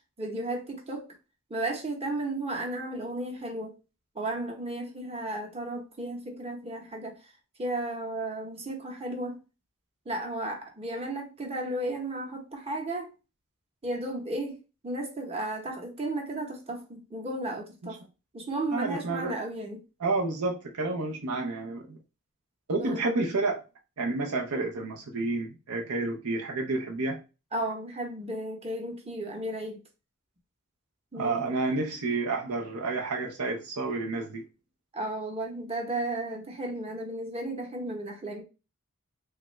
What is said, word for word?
فيديوهات تيك توك، مبقاش يهتم ان هو انا اعمل اغنية حلوة او اعمل اغنية فيها طرب، فيها فكرة، فيها حاجة، فيها موسيقى حلوة. لا، هو بيعمل لك كده اللي هو ايه، انا هحط حاجة يا دوب ايه الناس تبقى تخ... كلمة كده تخطفها، جملة او تخطفها، مش مش مهم عارف ملهاش معنى ما قوي يعني. اه بالظبط، الكلام ملوش معنى يعني. لو انت مم. بتحب الفرق، يعني مثلا فرقة المصريين، آه، كايروكي، الحاجات دي بتحبيها؟ اه، بحب كايروكي وأمير عيد آه برضه. انا نفسي احضر اي حاجة في ساقية الصاوي للناس دي. اه والله، ده ده ده حلم، انا بالنسبة لي ده حلم من احلامي.